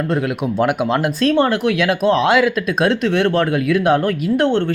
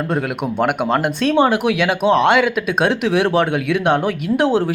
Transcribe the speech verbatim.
நண்பர்களுக்கும் வணக்கம். அண்ணன் சீமானுக்கும் எனக்கும் ஆயிரத்தெட்டு கருத்து வேறுபாடுகள் இருந்தாலும் இந்த ஒரு